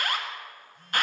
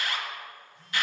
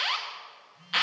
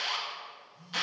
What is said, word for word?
(no speech)